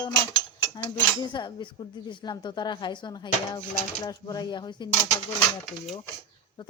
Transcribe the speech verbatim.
মানে দুধ দিয়ে বিস্কুট দিয়ে দিয়েছিলাম, তো তারা খাইছো না, খাইয়া গ্লাস গ্লাস ভরাইয়া হয়েছে নিয়ে খাবো নিয়ে তুইও তো